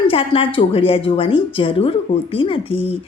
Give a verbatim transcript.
જાતના ચોઘડિયા જોવાની જરૂર હોતી નથી.